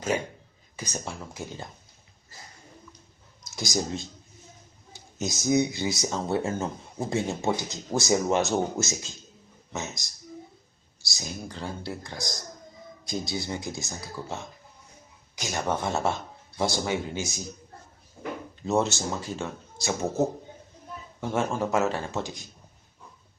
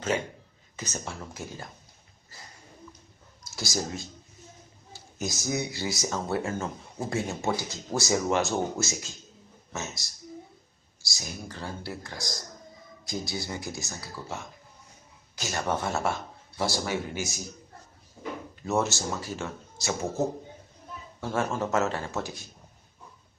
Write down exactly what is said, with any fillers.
vrai que ce n'est pas l'homme qui est dedans. Que c'est lui. Et si je réussis à envoyer un homme, ou bien n'importe qui, ou c'est l'oiseau, ou c'est qui, mais c'est une grande grâce. Qui disent même qu'il descend quelque part. Qui là-bas, va là-bas, va seulement uriner ici. L'ordre seulement qu'il donne. C'est beaucoup. On doit, on doit parler dans n'importe qui.